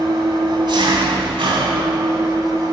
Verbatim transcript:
(no speech)